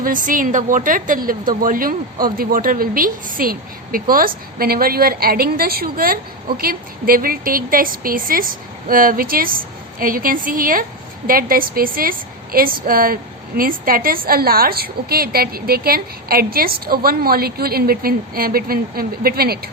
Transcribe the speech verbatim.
you will see in the water, the, the volume of the water will be same, because whenever you are adding the sugar, okay, they will take the spaces uh, which is uh, you can see here that the spaces is uh, means that is a large, okay, that they can adjust one molecule in between uh, between uh, between it.